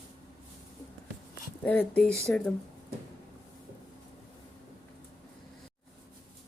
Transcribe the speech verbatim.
Evet, değiştirdim.